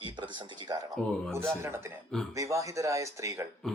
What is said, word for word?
ഈ പ്രതിസന്ധിക്ക് കാരണം. ഉദാഹരണത്തിന്, വിവാഹിതരായ സ്ത്രീകൾ